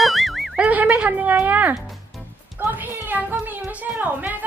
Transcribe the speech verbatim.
แล้วจะให้แม่ทำยังไงอะก็พี่เลี้ยงก็มีไม่ใช่หรอแม่